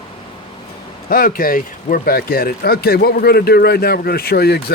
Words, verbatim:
Okay, we're back at it. Okay, what we're going to do right now, we're going to show you exactly